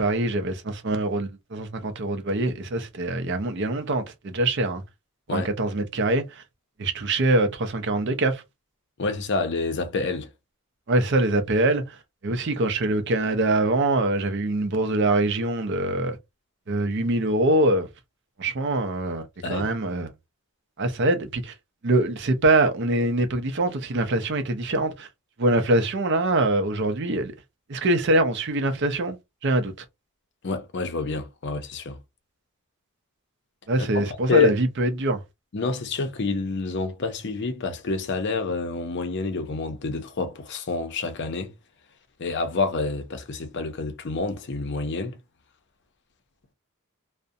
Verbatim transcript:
Paris, j'avais cinq cents euros, de- cinq cent cinquante euros de loyer, et ça, c'était euh, il y a, mon- il y a longtemps, c'était déjà cher, hein, pour un Ouais, quatorze mètres carrés, et je touchais euh, trois cent quarante de C A F. ouais, c'est ça, les A P L. Ouais, ça, les A P L. Et aussi, quand je suis allé au Canada avant, euh, j'avais eu une bourse de la région de, de huit mille euros. euh, franchement, euh, c'est quand Ouais, même. euh, ah, ça aide. Et puis, le, c'est pas, on est à une époque différente aussi. L'inflation était différente. Tu vois, l'inflation, là, euh, aujourd'hui, elle- est-ce que les salaires ont suivi l'inflation? J'ai un doute. ouais, ouais, je vois bien. Ouais, ouais, c'est sûr. Là, c'est c'est pour ça, la Après, vie peut être dure. non, c'est sûr qu'ils n'ont pas suivi parce que le salaire, euh, en moyenne, il augmente de, de trois pour cent chaque année. Et à voir, euh, parce que c'est pas le cas de tout le monde, c'est une moyenne.